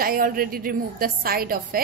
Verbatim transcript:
I already removed the side of it.